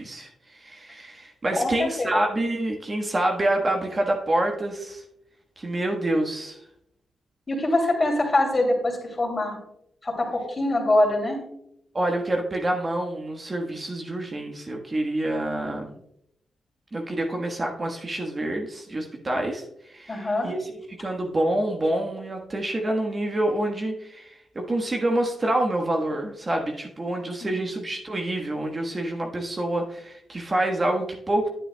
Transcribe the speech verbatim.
Mas Com quem certeza. sabe, quem sabe abre cada portas que, meu Deus. E o que você pensa fazer depois que formar? Falta pouquinho agora, né? Olha, eu quero pegar mão nos serviços de urgência. Eu queria, eu queria começar com as fichas verdes de hospitais. E Aham. assim, ficando bom, bom, e até chegar num nível onde eu consiga mostrar o meu valor, sabe? Tipo, onde eu seja insubstituível, onde eu seja uma pessoa que faz algo que pouco,